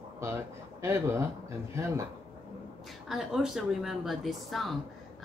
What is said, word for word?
by Eva and Helen. I also remember this song.